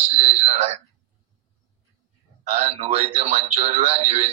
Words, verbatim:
చేసినాడు ఆయన. నువ్వైతే మంచోడివా, నీవే